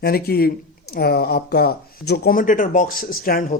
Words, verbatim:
यानी कि आपका जो कमेंटेटर बॉक्स स्टैंड होता